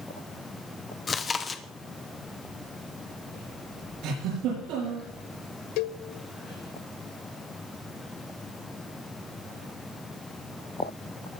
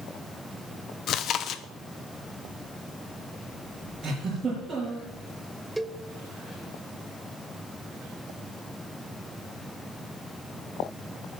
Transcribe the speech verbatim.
(no speech)